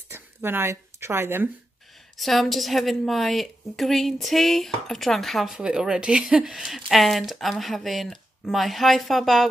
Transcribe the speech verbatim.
when I try them. So I'm just having my green tea. I've drunk half of it already. And I'm having my Hi-Faba,